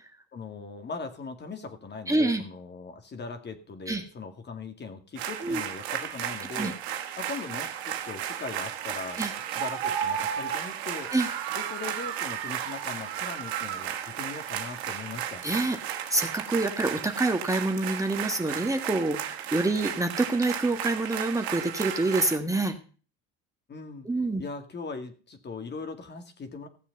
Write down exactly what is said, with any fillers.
その、まだその試したことないので、そええええ。の、シダラケットで、ええ。その他の意見を聞くっていうのをやったことないのうん。うん。で、ま、今度ね、ちょっと機会があったら、ええ。シダラケットまた借りてみて、ええ。で、それでそのテニス仲間からの意見を聞いてみようかなって思いました。ね、せっかくやっぱりお高いお買い物になりますのでね、こう、より納得のいくお買い物がうまくできるといいですよね。うん。うん。いや、今日はいちょっと色々と話聞いてもら